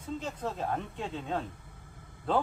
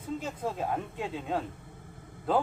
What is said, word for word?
승객석에 앉게 되면